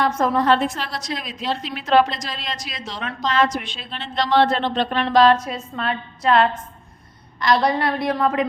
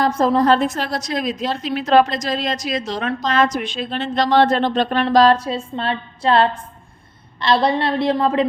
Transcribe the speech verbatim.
આપ સૌનું હાર્દિક સ્વાગત છે વિદ્યાર્થી મિત્રો। આપણે જોઈ રહ્યા છીએ ધોરણ પાંચ વિષય ગણિત ગમત, જેનો પ્રકરણ બાર છે સ્માર્ટ ચાર્ટ્સ। આગળના વિડીયોમાં આપણે